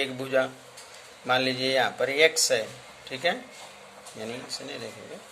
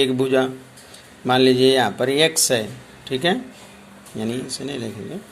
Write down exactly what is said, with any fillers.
एक भुजा, मान लीजिए यहाँ पर एक्स है, ठीक है, यानी इसे नहीं लिखेंगे।